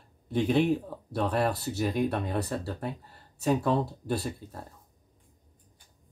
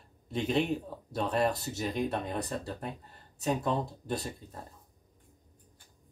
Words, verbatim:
Les grilles d'horaires suggérées dans les recettes de pain tiennent compte de ce critère.